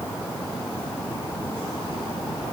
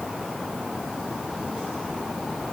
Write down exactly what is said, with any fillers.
(no speech)